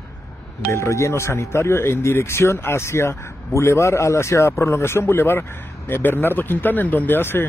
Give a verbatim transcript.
del relleno sanitario en dirección hacia Boulevard, hacia Prolongación Boulevard eh, Bernardo Quintana, en donde hace